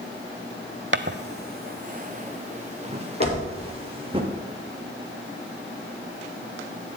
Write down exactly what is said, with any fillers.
(no speech)